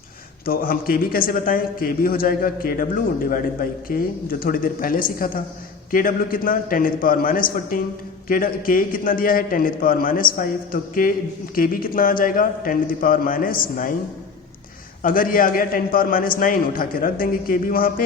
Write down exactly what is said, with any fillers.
तो हम के बी कैसे बताएं, के बी हो जाएगा के डब्ल्यू डिवाइडेड बाई के, जो थोड़ी देर पहले सीखा था। के डब्ल्यू कितना, ten to the power minus fourteen, के के कितना दिया है, ten to the power minus five, तो के के बी कितना आ जाएगा, ten to the power minus nine. अगर ये आ गया टेन पावर माइनस नाइन, उठा के रख देंगे के बी वहाँ पे।